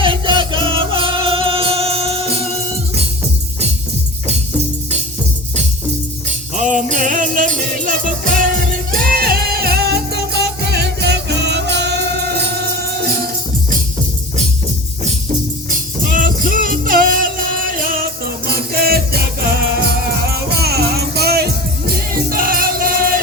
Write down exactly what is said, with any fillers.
मेल मिलब करके आत्मा पे जगावा सुतलाया तुमके जगावा भाई नींदालया